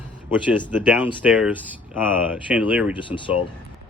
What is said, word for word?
which is the downstairs uh, chandelier we just installed.